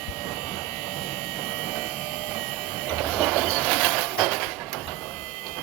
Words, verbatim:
(no speech)